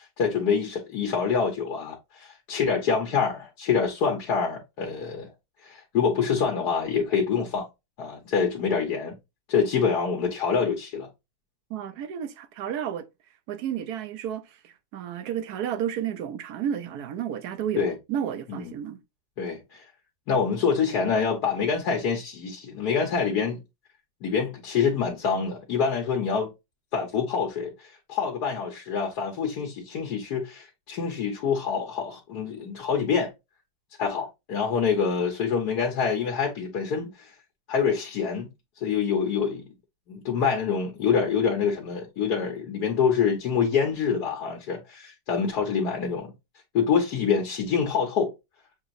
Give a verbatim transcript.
再准备一勺一勺料酒啊，切点姜片儿，切点蒜片儿，呃，如果不吃蒜的话，也可以不用放啊。再准备点盐，这基本上我们的调料就齐了。哇，它这个调调料我我听你这样一说，啊、这个调料都是那种常用的调料，那我家都有，对，那我就放嗯，心了。对。那我们做之前呢，要把梅干菜先洗一洗。梅干菜里边里边其实蛮脏的，一般来说你要反复泡水，泡个半小时啊，反复清洗，清洗去清洗出好好嗯好几遍才好。然后那个所以说梅干菜，因为它还比本身还有点咸，所以有有有都卖那种有点有点那个什么，有点里边都是经过腌制的吧，好像是咱们超市里买那种，就多洗几遍，洗净泡透。